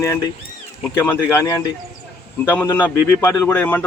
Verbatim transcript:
కానివ్వండి, ముఖ్యమంత్రి కానివ్వండి, ఇంతకుముందు ఉన్న బీబీ పాటిల్ కూడా ఏమంటారు